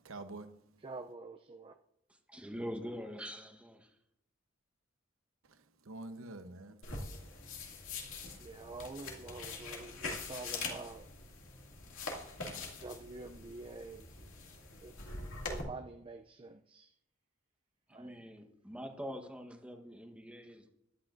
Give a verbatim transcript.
Cowboy. Cowboy, what's up? What's good, what's good? Right? Doing good, man. Yeah, I always love it. We're talking about W N B A. If money makes sense. I mean, my thoughts on the W N B A is